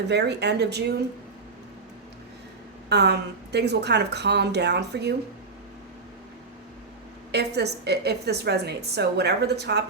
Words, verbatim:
the very end of June, um, things will kind of calm down for you. If this if this resonates. So whatever the topic